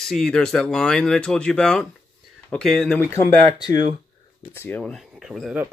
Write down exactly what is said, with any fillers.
See, there's that line that I told you about. Okay, and then we come back to, let's see, I want to cover that up.